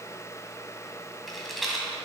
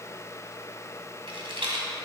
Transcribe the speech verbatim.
(no speech)